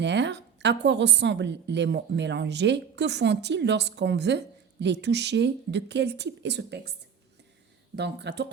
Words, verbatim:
À quoi ressemblent les mots mélangés? Que font-ils lorsqu'on veut les toucher? De quel type est ce texte? Donc,